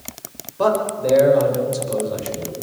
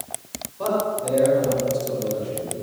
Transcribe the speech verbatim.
But there, let's go to